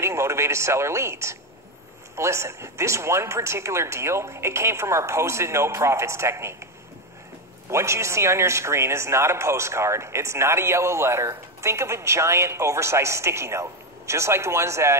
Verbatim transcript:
motivated seller leads. Listen, this one particular deal, it came from our post-it no profits technique. What you see on your screen is not a postcard. It's not a yellow letter. Think of a giant oversized sticky note, just like the ones that